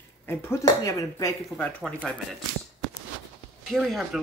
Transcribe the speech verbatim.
And put this in the oven and bake it for about twenty-five minutes. Here we have the